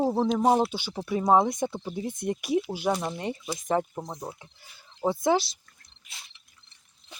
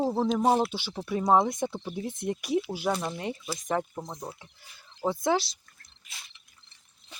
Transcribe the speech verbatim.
Вони мало то, що поприймалися, то подивіться, які вже на них висять помидорки. Оце ж